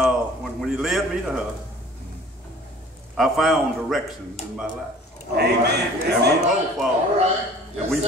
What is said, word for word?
Uh, when, when he led me to her, I found directions in my life. Amen. And we both followed. And we